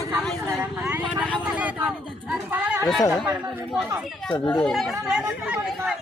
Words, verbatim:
video